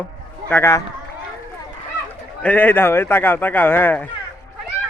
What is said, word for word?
কাকা এই এই দাও এই তাকাও তাকাও হ্যাঁ